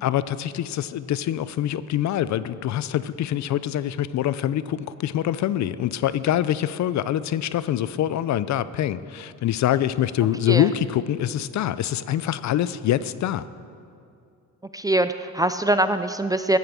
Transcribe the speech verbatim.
Aber tatsächlich ist das deswegen auch für mich optimal, weil du du hast halt wirklich, wenn ich heute sage, ich möchte Modern Family gucken, gucke ich Modern Family. Und zwar egal welche Folge, alle zehn Staffeln, sofort online, da, peng. Wenn ich sage, ich möchte The Okay. Rookie gucken, ist es da. Es ist einfach alles jetzt da. Okay, und hast du dann aber nicht so ein bisschen